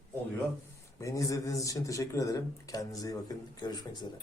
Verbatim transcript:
oluyor. Beni izlediğiniz için teşekkür ederim. Kendinize iyi bakın. Görüşmek üzere.